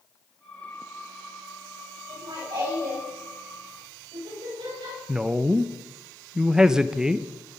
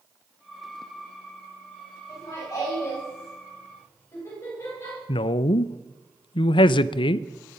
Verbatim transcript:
My anus. No, you hesitate.